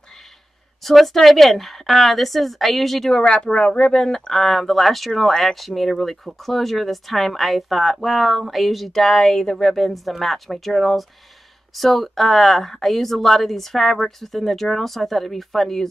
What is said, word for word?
So let's dive in. Uh, this is, I usually do a wraparound ribbon. Um, the last journal I actually made a really cool closure. This time I thought, well, I usually dye the ribbons to match my journals. So uh, I use a lot of these fabrics within the journal, so I thought it'd be fun to use